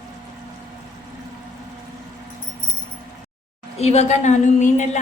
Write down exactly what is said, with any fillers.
ಇವಾಗ ನಾನು ಮೀನೆಲ್ಲ